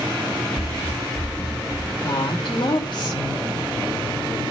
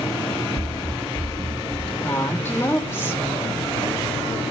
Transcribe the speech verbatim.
Antelopes.